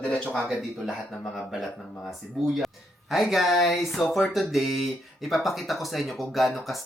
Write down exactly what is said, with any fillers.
Diretso kagad dito lahat ng mga balat ng mga sibuyas. Hi guys! So for today, ipapakita ko sa inyo kung gaano kas